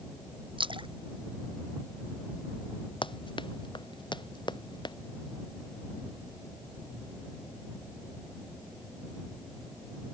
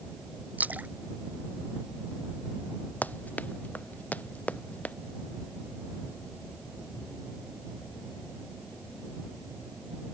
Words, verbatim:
(no speech)